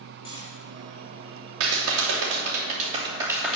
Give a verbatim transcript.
(no speech)